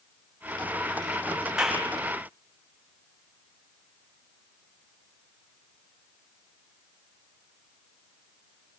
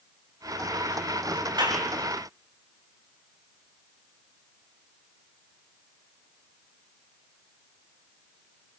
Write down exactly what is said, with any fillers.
(no speech)